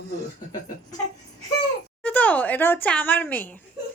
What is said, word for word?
তো এটা হচ্ছে আমার মেয়ে।